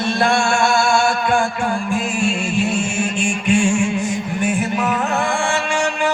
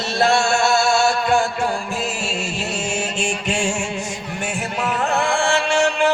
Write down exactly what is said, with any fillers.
अल्लाह का तुम्हें एक मेहमान